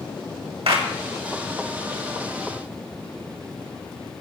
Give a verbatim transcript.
(no speech)